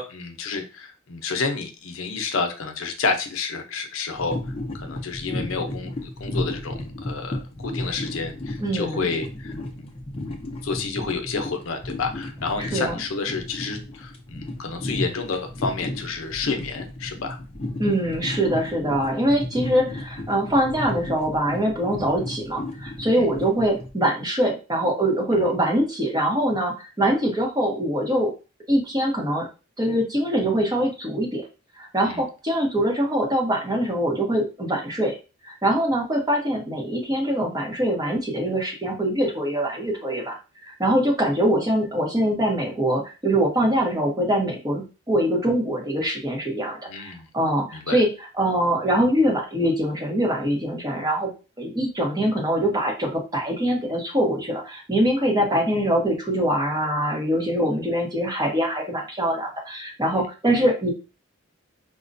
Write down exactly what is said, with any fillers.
嗯，就是嗯，首先你已经意识到，可能就是假期的时时时候，可能就是因为没有工工作的这种呃固定的时间，就会作息就会有一些混乱，对吧？然后像你说的是，其实嗯，可能最严重的方面就是睡眠，是吧？嗯，是的，是的，因为其实，呃，放假的时候吧，因为不用早起嘛，所以我就会晚睡，然后呃或者晚起，然后呢，晚起之后我就一天可能就是精神就会稍微足一点，然后精神足了之后，到晚上的时候我就会晚睡，然后呢会发现每一天这个晚睡晚起的这个时间会越拖越晚，越拖越晚。然后就感觉我像我现在在美国，就是我放假的时候，我会在美国过一个中国的一个时间是一样的，嗯，所以呃，然后越晚越精神，越晚越精神，然后一整天可能我就把整个白天给它错过去了。明明可以在白天的时候可以出去玩啊，尤其是我们这边其实海边还是蛮漂亮的，然后但是你